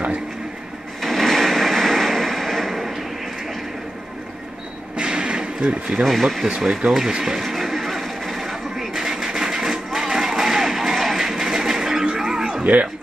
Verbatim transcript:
Dude, if you're gonna look this way, go this way. Yeah.